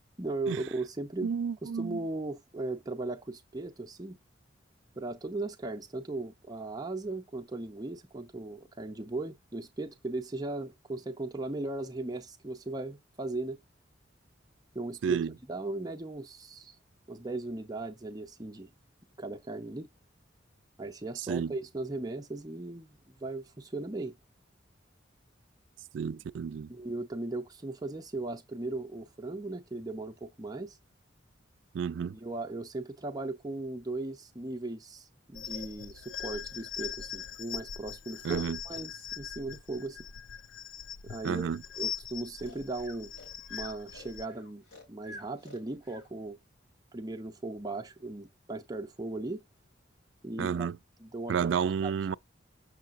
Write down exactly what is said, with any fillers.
Não, eu, eu sempre Hum. costumo é, trabalhar com espeto, assim, para todas as carnes, tanto a asa, quanto a linguiça, quanto a carne de boi, no espeto, porque daí você já consegue controlar melhor as remessas que você vai fazer, né? E um espeto Sei. ali dá, em média, uns, umas dez unidades ali, assim, de cada carne ali. Aí você já solta Sim, isso nas remessas e vai, funciona bem. sim, entendi. E eu também daí eu costumo fazer assim, eu asso primeiro o frango, né, que ele demora um pouco mais. E Uhum. eu, a- eu sempre trabalho com dois níveis de suporte do espeto, assim. Um mais próximo do fogo, um Uhum. mais em cima do fogo, assim. Aí eu, Uhum. eu costumo sempre dar um- uma chegada mais rápida ali, coloco o primeiro no fogo baixo, mais perto do fogo ali, e Uhum. dou Para aquela dar chegada. um,